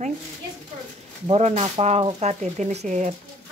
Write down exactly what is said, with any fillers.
बरो ना पाव का ते दिन से